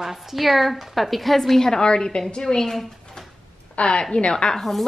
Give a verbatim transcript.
last year, but because we had already been doing, uh, you know, at-home